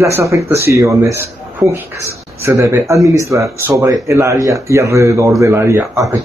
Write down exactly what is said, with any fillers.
Las afectaciones fúngicas se debe administrar sobre el área y alrededor del área afectada.